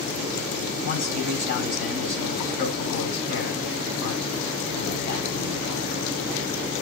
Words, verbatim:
Once he reached out his hand, just stroked the boy's hair.